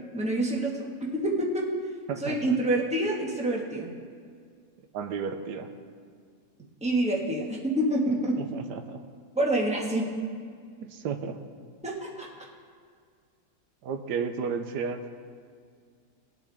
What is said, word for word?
Bueno, yo soy los dos. Soy introvertida, extrovertida. Ambivertida. Y divertida. Por desgracia. Ok, Florencia.